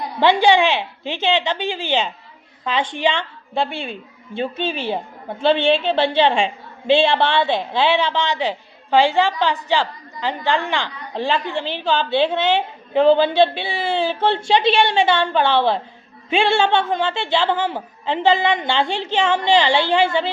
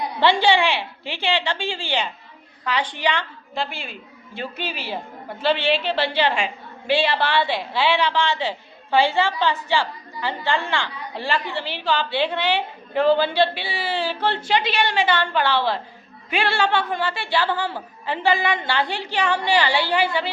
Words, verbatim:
बंजर है, ठीक है, दबी हुई है, हाशिया दबी हुई, झुकी हुई है, मतलब ये कि बंजर है, बेआबाद है, गैर आबाद है। फैज़ा पस जब अंतलना, अल्लाह की ज़मीन को आप देख रहे हैं कि वो बंजर बिल्कुल चटियल मैदान पड़ा हुआ है। फिर अल्लाह पाक फरमाते जब हम अंतलना नाजिल किया हमने अलैहा ज़मीन